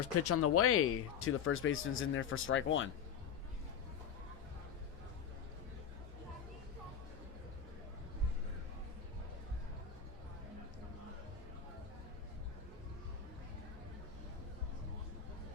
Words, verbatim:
Pitch on the way to the first baseman's in there for strike one.